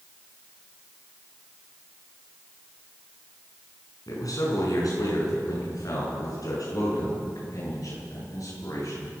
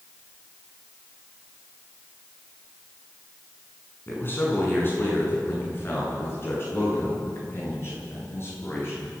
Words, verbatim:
It was several years later that Lincoln found both Judge Logan, companionship and inspiration,